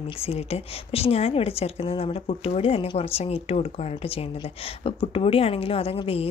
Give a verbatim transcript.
മിക്സിയിലിട്ട്. പക്ഷേ ഞാനിവിടെ ചേർക്കുന്നത് നമ്മുടെ പുട്ടുപൊടി തന്നെ കുറച്ചങ്ങ് ഇട്ട് കൊടുക്കുകയാണ് കേട്ടോ ചെയ്യേണ്ടത്. അപ്പോൾ പുട്ടുപൊടി ആണെങ്കിലും അതങ്ങ് വേ